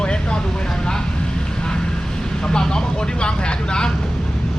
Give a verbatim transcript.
เอสก็ดูไปไหนละสำหรับน้องบางคนที่วางแผนอยู่นะ